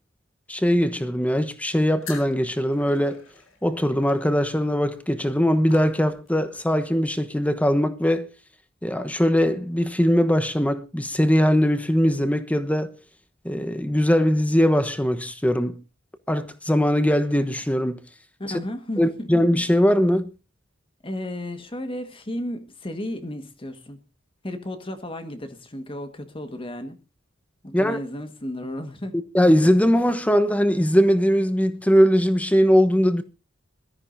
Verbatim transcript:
şey geçirdim ya. Hiçbir şey yapmadan geçirdim. Öyle oturdum arkadaşlarımla vakit geçirdim ama bir dahaki hafta sakin bir şekilde kalmak ve ya şöyle bir filme başlamak, bir seri halinde bir film izlemek ya da e, güzel bir diziye başlamak istiyorum. Artık zamanı geldi diye düşünüyorum. Hı Senin hı. yapabileceğin bir şey var mı? Ee, şöyle film seri mi istiyorsun? Harry Potter'a falan gideriz çünkü o kötü olur yani. Muhtemelen Yani izlemişsindir oraları. ya izledim ama şu anda hani izlemediğimiz bir triloji bir şeyin olduğunda